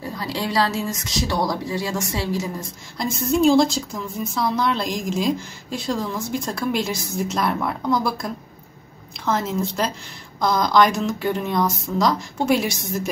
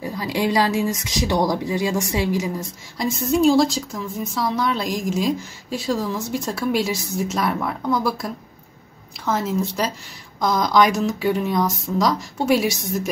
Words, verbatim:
hani evlendiğiniz kişi de olabilir ya da sevgiliniz. Hani sizin yola çıktığınız insanlarla ilgili yaşadığınız bir takım belirsizlikler var. Ama bakın hanenizde aydınlık görünüyor aslında. Bu belirsizlikleri